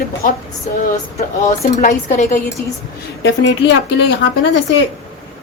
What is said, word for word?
बहुत सिंबलाइज करेगा ये चीज़ डेफिनेटली आपके लिए। यहाँ पे ना जैसे